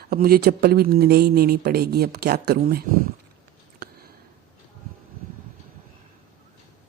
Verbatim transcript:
अब मुझे चप्पल भी नहीं लेनी पड़ेगी, अब क्या करूं मैं।